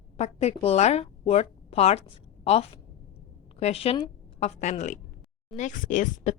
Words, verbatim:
particular word parts of question of Stanley. Next is the